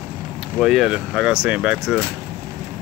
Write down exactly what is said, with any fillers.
Well, yeah, like I was saying, back to